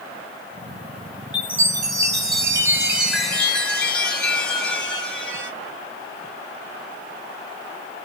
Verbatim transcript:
(no speech)